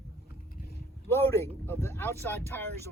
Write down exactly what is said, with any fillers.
loading of the outside tires